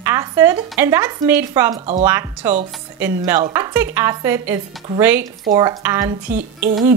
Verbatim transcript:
acid, and that's made from lactose in milk. Lactic acid is great for anti-aging.